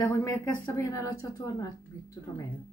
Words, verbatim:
De hogy miért kezdtem én el a csatornát, mit tudom én.